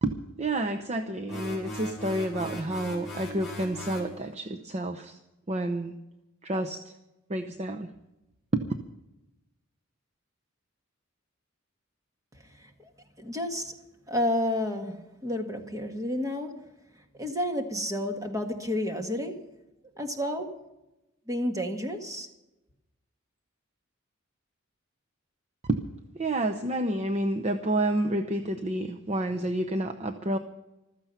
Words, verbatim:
Yeah, exactly. I mean, it's a story about how a group can sabotage itself when trust breaks down. Just a little bit of curiosity now. Is there an episode about the curiosity as well being dangerous? Yes, many. I mean, the poem repeatedly warns that you cannot approach